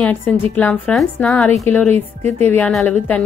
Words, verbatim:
Add செஞ்சுக்கலாம் friends. நான் அரை கிலோ ரைஸ்க்கு தேவையான அளவு தண்ணி